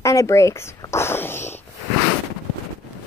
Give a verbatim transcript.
and it breaks.